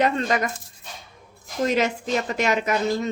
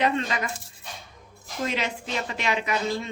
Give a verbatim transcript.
ਹੁੰਦਾ ਗਾ ਕੋਈ ਰੈਸਪੀ ਆਪਾਂ ਤਿਆਰ ਕਰਨੀ ਹੁੰਦੀ